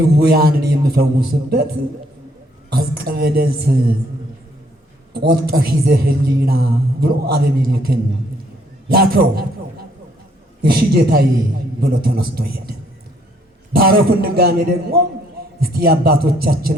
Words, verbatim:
ድውያንን የምፈውስበት አዝቀበለስ ቆጠህ ይዘህ ህሊና ብሎ አቤሜሌክን ላከው። እሺ ጌታዬ ብሎ ተነስቶ ሄደ። ባሮክን ድጋሜ ደግሞ እስቲ አባቶቻችን